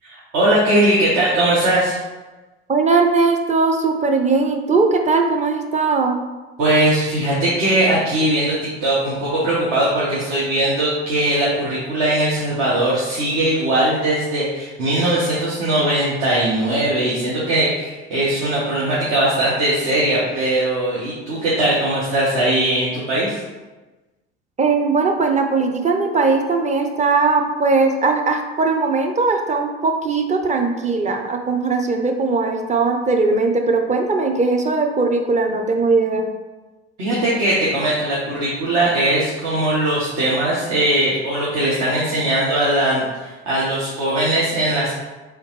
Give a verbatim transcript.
Hola Kelly, ¿qué tal? ¿Cómo estás? Hola Ernesto, súper bien. ¿Y tú qué tal? ¿Cómo has estado? Pues fíjate que aquí viendo TikTok, un poco preocupado porque estoy viendo que la currícula en El Salvador sigue igual desde mil novecientos noventa y nueve y siento que es una problemática bastante seria, pero ¿y tú qué tal? ¿Cómo estás ahí en tu país? Eh, bueno, pues la política en mi país también está, pues, a- a- por el momento está un poquito tranquila a comparación de cómo ha estado anteriormente. Pero cuéntame, ¿qué es eso de currícula? No tengo idea. Fíjate que te comento, la currícula es como los temas eh, o lo que le están enseñando a, la- a los jóvenes en las